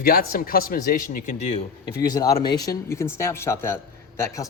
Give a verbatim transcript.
You've got some customization you can do. If you're using automation, you can snapshot that, that custom